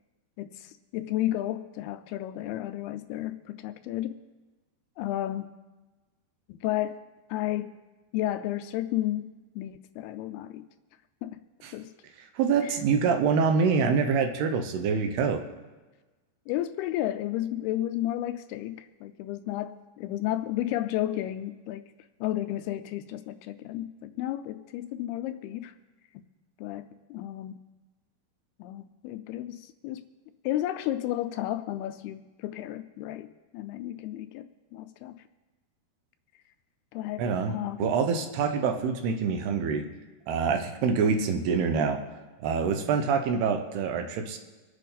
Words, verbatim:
it's, it's legal to have turtle there, otherwise they're protected. Um, but I, yeah, there are certain meats that I will not eat. Just, well, that's, you got one on me. I've never had turtle, so there you go. It was pretty good. It was, it was more like steak. Like it was not, it was not, we kept joking, like, oh, they're going to say it tastes just like chicken. It's like, no, it tasted more like beef. But, um, uh, but it was, it was, it was actually, it's a little tough unless you prepare it right, and then you can make it less tough. But, right on. Um, well, all this talking about food's making me hungry. Uh, I think I'm gonna go eat some dinner now. Uh, it was fun talking about uh, our trips